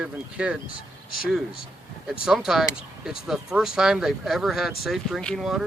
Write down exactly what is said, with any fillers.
giving kids shoes. And sometimes it's the first time they've ever had safe drinking water.